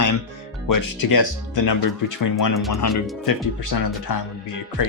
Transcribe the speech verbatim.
which to guess the number between one and one hundred fifty percent of the time would be a crazy